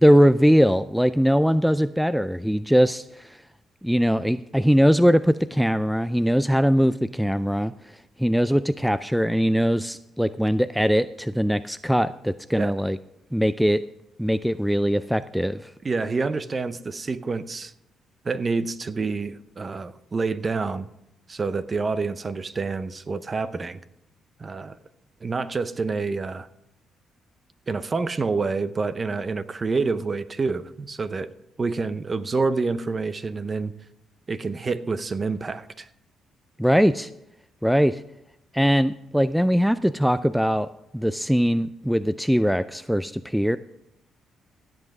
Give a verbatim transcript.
the reveal, like no one does it better. He just, you know, he, he knows where to put the camera. He knows how to move the camera. He knows what to capture, and he knows like when to edit to the next cut that's gonna yeah. like make it make it really effective. Yeah, he understands the sequence that needs to be uh, laid down so that the audience understands what's happening, uh, not just in a uh, in a functional way, but in a in a creative way too, so that we can absorb the information and then it can hit with some impact. Right, right. And like then we have to talk about the scene with the T-Rex first appear.